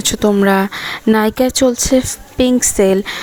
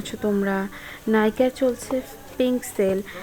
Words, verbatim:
তোমরা নাইকায় চলছে pink sell,